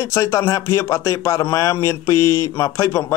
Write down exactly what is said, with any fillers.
xây tân hạp hiệp ở tệ Parama miền Pi mà phây